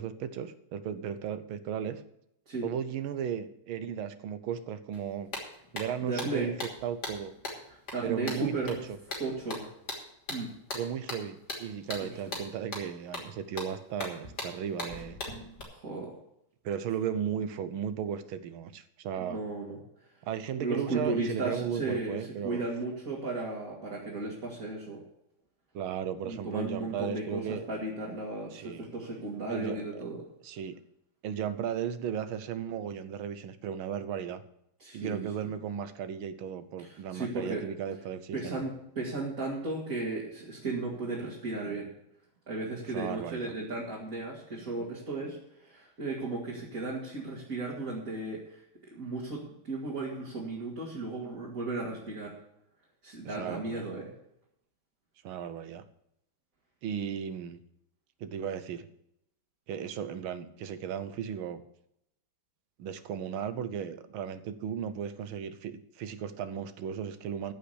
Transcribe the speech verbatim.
los pechos, los pe- pector- pectorales, todo Sí, lleno de heridas, como costras, como granos, ya súper sé. infectado todo, La pero gente es muy súper tocho, tocho. Mm. pero muy heavy. Y claro, ahí te das cuenta de que ah, ese tío va hasta, hasta arriba de... Jo, Pero eso lo veo muy, fo- muy poco estético, macho. O sea, no, no. hay gente que Los lo usa y se le queda muy culturistas buen cuerpo, se, ¿eh? se cuidan Pero mucho para, para que no les pase eso. claro, por Y ejemplo, el toman un Jump montón Brothers de creo cosas que para evitar los sí. efectos El, secundarios y Ju- de eh, todo. sí, el Jump Brothers debe hacerse un mogollón de revisiones, pero una barbaridad. Y creo Sí, que duerme sí. con mascarilla y todo, por la Sí, mascarilla porque típica de esta de oxígeno. pesan, pesan tanto que es es que no pueden respirar bien. Hay veces que Es una de noche le, barbaridad. le entran apneas, que eso, esto es eh, como que se quedan sin respirar durante eh, mucho tiempo, igual incluso minutos, y luego vu- vuelven a respirar. Sí, Es Da, una da locura. miedo, ¿eh? Es una barbaridad. Y, ¿qué te iba a decir? Que eso, en plan, que se queda un físico descomunal porque realmente tú no puedes conseguir fí- físicos tan monstruosos. Es que el humano